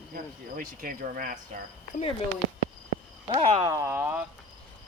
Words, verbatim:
At least she came to her master. Come here, Millie. Ah.